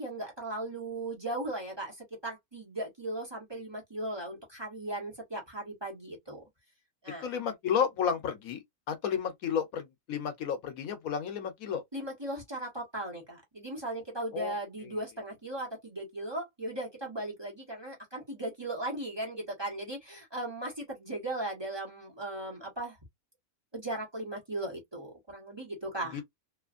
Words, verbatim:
yang nggak terlalu jauh lah ya Kak, sekitar tiga kilo sampai lima kilo lah untuk harian setiap hari pagi itu. Itu Nah lima kilo pulang pergi atau lima kilo per lima kilo perginya pulangnya lima kilo? lima kilo secara total nih Kak. Jadi misalnya kita udah di dua Oke. setengah kilo atau tiga kilo, ya udah kita balik lagi karena akan tiga kilo lagi kan gitu kan. Jadi, mmm, masih terjaga lah dalam, mmm, apa, jarak lima kilo itu, kurang lebih gitu Kak. Git